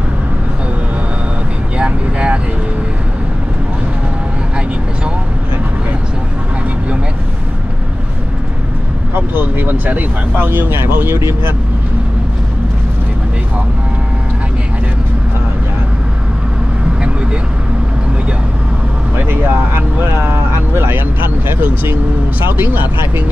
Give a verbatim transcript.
Từ Tiền Giang đi ra thì hai nghìn cây số, hai nghìn ki lô mét. Thông thường thì mình sẽ đi khoảng bao nhiêu ngày, bao nhiêu đêm ha anh? Thì mình đi khoảng hai ngày hai đêm. À, dạ. hai mươi tiếng, hai mươi giờ. Vậy thì anh với anh với lại anh Thanh sẽ thường xuyên sáu tiếng là thay phiên